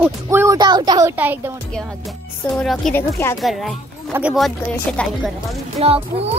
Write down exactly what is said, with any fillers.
उठा उठा उठा एकदम उठ गया, भाग गया। सो रॉकी देखो क्या कर रहा है, रॉकी बहुत शैतानी कर रहा है।